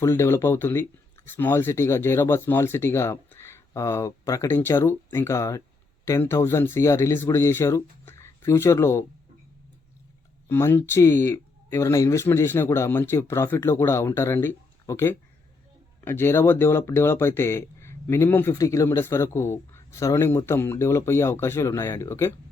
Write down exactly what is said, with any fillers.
Full develop అవుతుంది. Small సిటీగా Zaheerabad small సిటీగా ప్రకటించారు. ఇంకా టెన్ థౌజండ్ సిఆర్ రిలీజ్ కూడా చేశారు. ఫ్యూచర్లో మంచి ఎవరైనా ఇన్వెస్ట్మెంట్ చేసినా కూడా మంచి ప్రాఫిట్లో కూడా ఉంటారండి. ఓకే, జైరాబాద్ డెవలప్ డెవలప్ అయితే మినిమం ఫిఫ్టీ కిలోమీటర్స్ వరకు సరౌండింగ్ మొత్తం డెవలప్ అయ్యే అవకాశాలు ఉన్నాయండి. ఓకే.